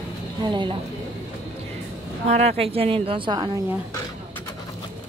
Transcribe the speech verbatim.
Halala. Para kay Janine doon sa ano niya.